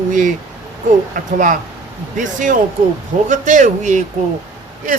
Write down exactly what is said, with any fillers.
हुए को अथवा विषयों को भोगते हुए को इस